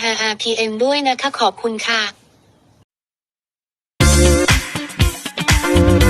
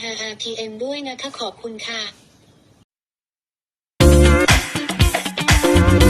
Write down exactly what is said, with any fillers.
อาร์ อาร์ พี เอ็ม ด้วยนะคะขอบคุณค่ะ